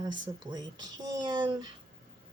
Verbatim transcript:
possibly can.